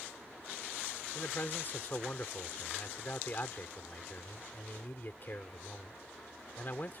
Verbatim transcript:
In the presence of so wonderful a thing, I forgot the object of my journey and the immediate care of the moment, and I went